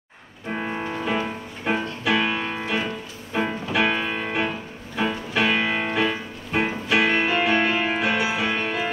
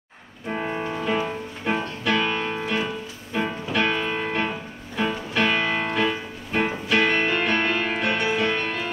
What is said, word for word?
(no speech)